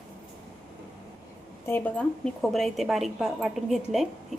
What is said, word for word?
तर हे बघा मी खोबरं इथे बारीक वाटून घेतलं आहे.